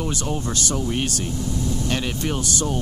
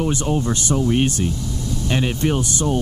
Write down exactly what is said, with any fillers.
It was over so easy, and it feels so